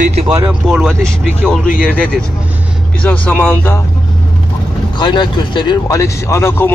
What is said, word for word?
itibaren Bolu Vadi şimdiki olduğu yerdedir. Bizans zamanında kaynak gösteriyorum. Alexis Anakomos